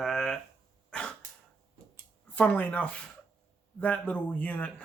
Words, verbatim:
Uh, funnily enough, that little unit